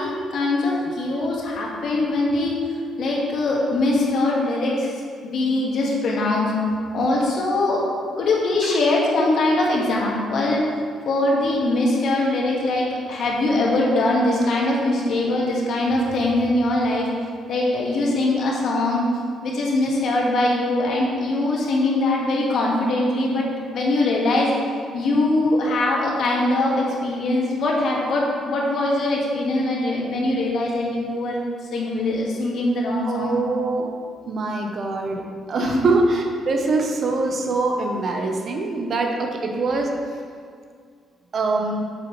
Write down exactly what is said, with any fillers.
kinds of chaos happened when we like uh, misheard lyrics we just pronounced. Also, could you please share some kind of example for the misheard lyrics? Like, have you ever done this kind of mistake or this kind of things in your life? Like, you sing a song which is misheard by you, and you singing that very confidently, but when you realize you have a kind of experience, what hap- what what was your experience when re- when you realized that you were sing- singing the wrong song? Oh my god. This is so so embarrassing that okay it was um